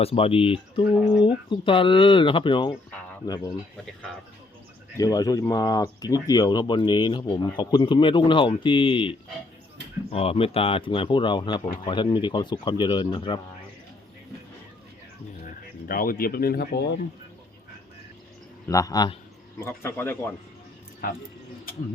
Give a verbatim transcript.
สบายดีทุกทุกท่านนะครับพี่น้องนะครับผมสวัสดีครับเดี๋ยวเราช่วยจะมากินก๋วยเตี๋ยวนะครับวันนี้นะครับผมขอบคุณคุณแม่รุ่งนะครับผมที่อ๋อเมตตาทีมงานพวกเรานะครับผมขอท่านมีแต่ความสุขความเจริญนะครับเราก๋วยเตี๋ยวแป๊บนึงนะครับผมนะอ่ะมาครับสั่งก่อนได้ก่อนครับ